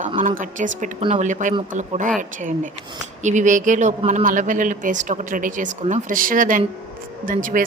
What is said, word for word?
మనం కట్ చేసి పెట్టుకున్న ఉల్లిపాయ ముక్కలు కూడా యాడ్ చేయండి. ఇవి వేగేలోపు మనం అల్లం వెల్లుల్లి పేస్ట్ ఒకటి రెడీ చేసుకుందాం. ఫ్రెష్గా దంచి దంచి వేసి